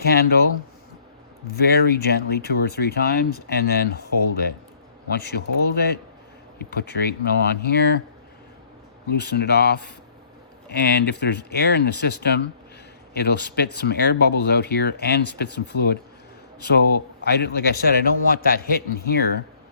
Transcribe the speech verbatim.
candle very gently two or three times and then hold it. Once you hold it, you put your eight mil on here, loosen it off, and if there's air in the system, it'll spit some air bubbles out here and spit some fluid. So I like I said, I don't want that hitting here.